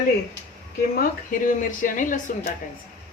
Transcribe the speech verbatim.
की मग हिरवी मिरची आणि लसूण टाकायचं.